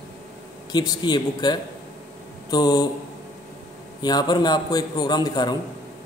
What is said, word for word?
Kips की ये book है। तो यहाँ पर मैं आपको एक प्रोग्राम दिखा रहा हूँ।